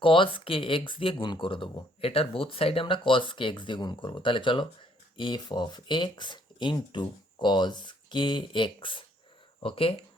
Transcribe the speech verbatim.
কস কে x দিয়ে গুণ করে দেবো, এটার বোথ সাইডে আমরা কস কে এক্স দিয়ে গুণ করবো। তাহলে চলো F of x into cos K x, okay